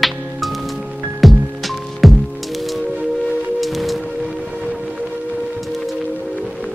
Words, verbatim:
(no speech)